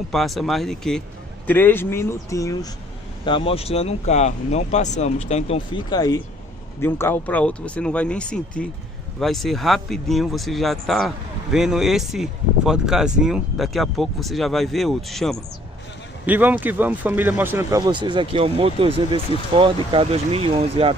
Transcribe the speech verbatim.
Não passa mais de que três minutinhos, tá mostrando um carro, não passamos, tá? Então fica aí, de um carro para outro você não vai nem sentir, vai ser rapidinho, você já tá vendo esse Ford Kazinho, daqui a pouco você já vai ver outro, chama. E vamos que vamos, família, mostrando para vocês aqui ó, o motorzinho desse Ford Ka dois mil e onze A